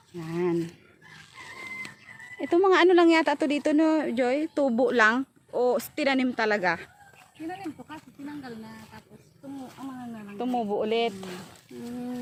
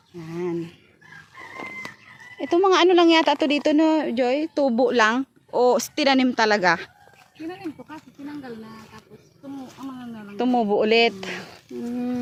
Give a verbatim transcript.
Yan. Ito mga ano lang yata to dito no, Joy? Tubo lang o tinanim talaga? Tinanim to kasi tinanggal na tapos tumu ang mga nga lang. Tumubo ulit. Hmm.